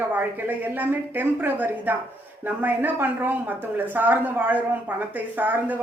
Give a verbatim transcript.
வாழ்க்கையில எல்லாமே டெம்பரவரி தான். நம்ம என்ன பண்றோம், மற்றவங்களை சார்ந்து வாழுறோம், பணத்தை சார்ந்து